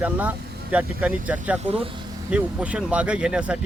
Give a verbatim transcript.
त्यांना त्या ठिकाणी चर्चा करून हे उपोषण मागे घेण्यासाठी